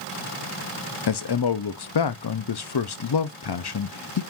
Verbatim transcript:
As Emo looks back on this first love passion, he